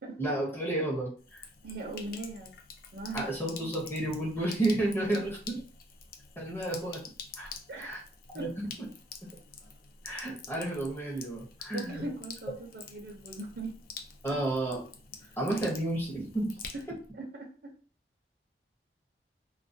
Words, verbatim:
لا قلت لي ايه والله؟ هي أمنية صوت صفيري وبلبلي الماء يا اخوان. عارف الأغنية دي اه يكون صوت صفيري البلبلي. اه اه عملت قديم مش